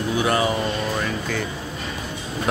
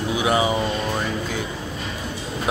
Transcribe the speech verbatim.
पूरा और इनके